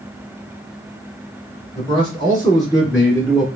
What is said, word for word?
The breast also is good made into a